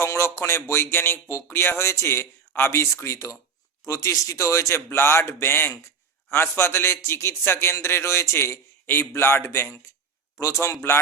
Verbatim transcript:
সংরক্ষণে বৈজ্ঞানিক প্রক্রিয়া হয়েছে আবিষ্কৃত। প্রতিষ্ঠিত হয়েছে ব্লাড ব্যাংক। হাসপাতালের চিকিৎসা কেন্দ্রে রয়েছে এই ব্লাড ব্যাংক। প্রথম ব্লাড